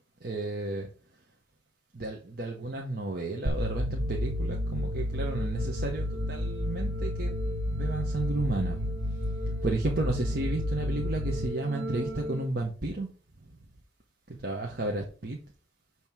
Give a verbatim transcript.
eh, de, de algunas novelas o de repente en películas, como que claro, no es necesario totalmente que beban sangre humana. Por ejemplo, no sé si he visto una película que se llama Entrevista con un vampiro, que trabaja Brad Pitt.